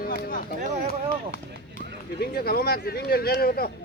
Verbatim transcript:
Ibing ka mo mat, ibing yun dyan to.